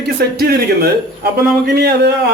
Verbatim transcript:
Set ചെയ്തിരിക്കുന്നത്. അപ്പൊ നമുക്കിനി അത്